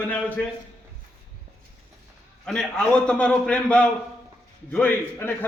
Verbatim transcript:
બનાવ્યો છે અને આવો તમારો પ્રેમ ભાવ જોઈ અને